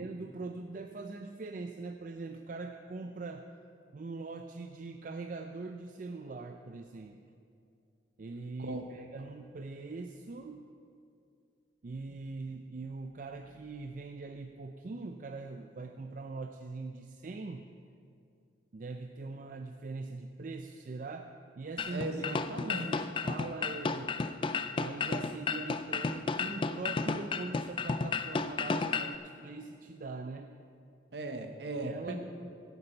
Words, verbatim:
do produto deve fazer a diferença, né? Por exemplo, o cara que compra um lote de carregador de celular, por exemplo, ele Com... pega um preço e, e o cara que vende ali pouquinho, o cara vai comprar um lotezinho de cem, deve ter uma diferença de preço, será? E essa é, sim. fala aí já seria o próprio dono dessa plataforma da Marketplace te dá, né? É, é. Ela,